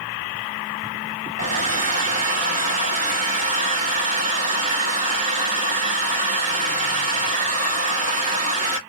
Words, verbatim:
(no speech)